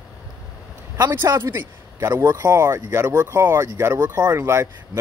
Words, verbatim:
How many times we think, got to work hard, you got to work hard, you got to work hard in life.